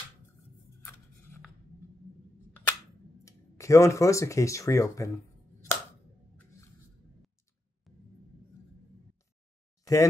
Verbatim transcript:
Kill and close the case to reopen. Then